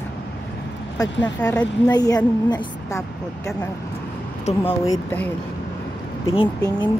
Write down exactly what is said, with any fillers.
Pag naka-red na yan, na-stop, huwag ka nang tumawid dahil tingin-tingin